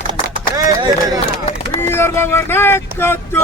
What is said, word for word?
శ్రీధర్ బాబు నాయకత్వం.